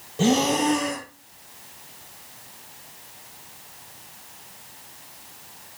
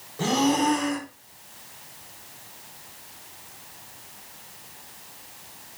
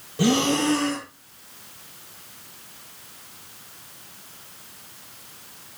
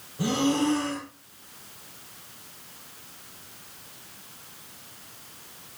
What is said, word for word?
(no speech)